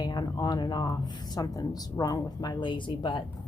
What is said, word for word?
and on and off. Something's wrong with my lazy butt.